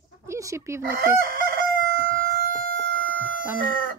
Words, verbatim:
Інші півники там